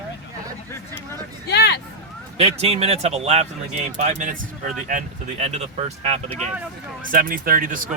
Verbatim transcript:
Yes. fifteen minutes have elapsed in the game. Five minutes for the end to the end of the first half of the game. seventy thirty the score.